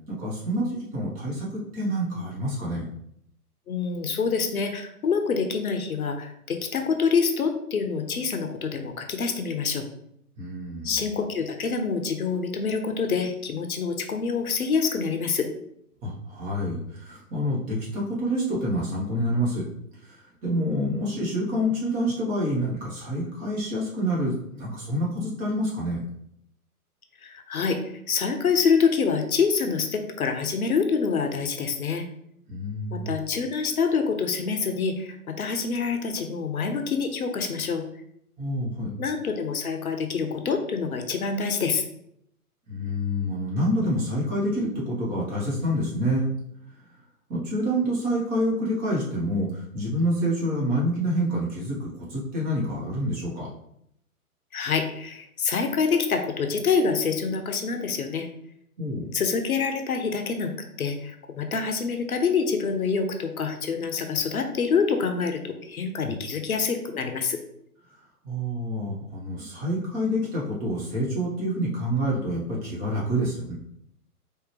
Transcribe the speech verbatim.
なんかそんな時期の対策ってなんかありますかね？うん、そうですね。うまくできない日は、できたことリストっていうのを小さなことでも書き出してみましょう。うーん。深呼吸だけでも自分を認めることで気持ちの落ち込みを防ぎやすくなります。あ、はい。あの、できたことリストっていうのは参考になります。でも、もし習慣を中断した場合、何か再開しやすくなる、なんかそんなコツってありますかね？はい。再開するときは小さなステップから始めるというのが大事ですね。うーん。また、中断したということを責めずに、また始められた自分を前向きに評価しましょう。ああ、はい。何とでも再開できることというのが一番大事です。うーん、あの、何度でも再開できるってことが大切なんですね。まあ中断と再開を繰り返しても、自分の成長や前向きな変化に気づくコツって何かあるんでしょうか？はい。再開できたこと自体が成長の証なんですよね。おう。続けられた日だけなくて、こうまた始めるたびに自分の意欲とか柔軟さが育っていると考えると変化に気づきやすくなります。ああ、あの、再開できたことを成長っていうふうに考えると、やっぱり気が楽ですよね。